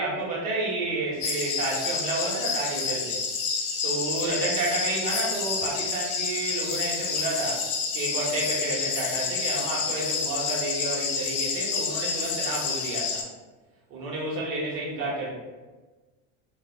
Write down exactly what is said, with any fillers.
आपको पता है ये ताज पे हमला हुआ था ना, ताज होटल पे, तो रतन टाटा का ही था ना, तो पाकिस्तान के लोगों ने ऐसे बोला था कि कॉन्टेक्ट करके रतन टाटा से कि हम आपको ऐसे मुआवजा देंगे और इस तरीके से, तो उन्होंने तुरंत ना बोल दिया था, उन्होंने वो सब लेने से इनकार कर